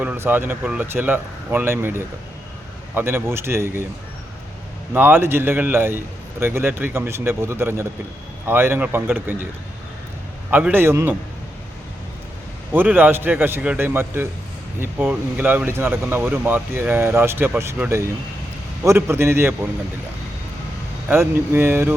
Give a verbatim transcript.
പോലുള്ള സാജനെ പോലുള്ള ചില ഓൺലൈൻ മീഡിയകൾ അതിനെ ബൂസ്റ്റ് ചെയ്യുകയും നാല് ജില്ലകളിലായി റെഗുലേറ്ററി കമ്മീഷൻ്റെ പൊതു തെരഞ്ഞെടുപ്പിൽ ആയിരങ്ങൾ പങ്കെടുക്കുകയും ചെയ്തു. അവിടെയൊന്നും ഒരു രാഷ്ട്രീയ കക്ഷികളുടെയും മറ്റ് ഇപ്പോൾ ഇൻക്ലാബ് വിളിച്ച് നടക്കുന്ന ഒരു പാർട്ടി രാഷ്ട്രീയ കക്ഷികളുടെയും ഒരു പ്രതിനിധിയെ പോലും കണ്ടില്ല. ഒരു